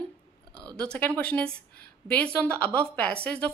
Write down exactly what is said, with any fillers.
uh, the second question is, based on the above passage, the